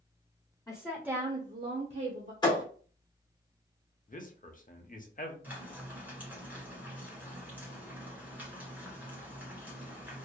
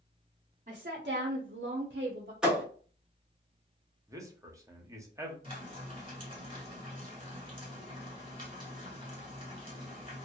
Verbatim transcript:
I sat down at the long table. But this person is ev-